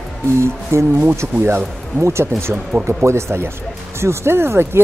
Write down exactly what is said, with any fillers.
y ten mucho cuidado, mucha atención, porque puede estallar. Si ustedes requieren